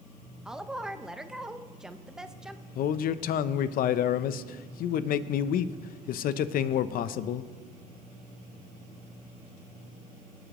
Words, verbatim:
All aboard, let her go. Jump the best jump. Hold your tongue, replied Aramis. You would make me weep if such a thing were possible.